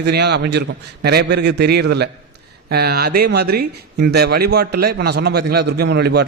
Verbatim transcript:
துணியாக அமைஞ்சிருக்கும், நிறைய பேருக்கு தெரியறதில்ல. அதே மாதிரி இந்த வழிபாட்டில் இப்போ நான் சொன்ன பார்த்தீங்களா, துர்க்கையம்மன் வழிபாட்டில்